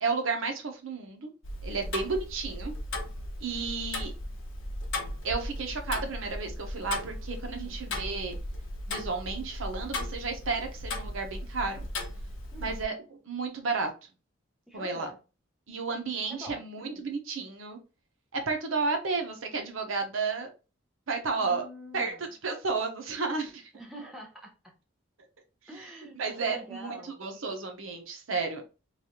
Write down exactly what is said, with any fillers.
é o lugar mais fofo do mundo. Ele é bem bonitinho. E eu fiquei chocada a primeira vez que eu fui lá, porque quando a gente vê visualmente falando, você já espera que seja um lugar bem caro. Mas é muito barato comer lá. E o ambiente é, é muito bonitinho. É perto da O A B. Você que é advogada vai estar, ó, hum. perto de pessoas, sabe? Mas é Legal. muito gostoso o ambiente, sério.